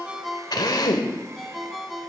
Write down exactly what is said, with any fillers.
(no speech)